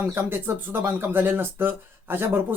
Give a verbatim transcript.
बांधकाम त्याचं सुद्धा बांधकाम झालेलं नसतं. अशा भरपूर